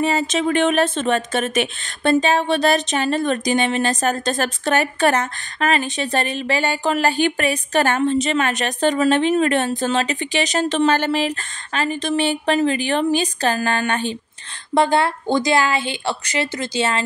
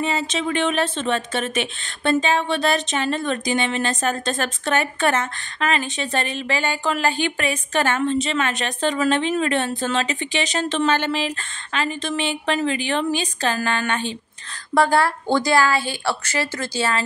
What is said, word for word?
आजच्या व्हिडिओला सुरुवात करते, पण त्या अगोदर चॅनलवरती नवीन असाल तर सबस्क्राईब करा आणि शेजारील बेल आयकॉनलाही प्रेस करा, म्हणजे माझ्या सर्व नवीन व्हिडिओंचं नोटिफिकेशन तुम्हाला मिळेल आणि तुम्ही एक पण व्हिडिओ मिस करणार नाही। बघा, उद्या आहे अक्षय तृतीया